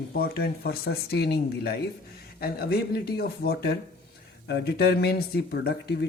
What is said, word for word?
important for sustaining the life, and availability of water uh, determines the productivity